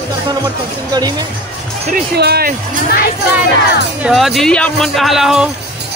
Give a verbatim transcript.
दर्शन number Chhattisgarhi में श्री शिवाय। तो दीदी आप मन कहाँ ला हो?